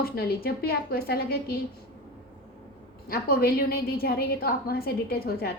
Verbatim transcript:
emotionally जब भी आपको ऐसा लगे कि आपको वैल्यू नहीं दी जा रही है तो आप वहाँ से डिटैच हो जाते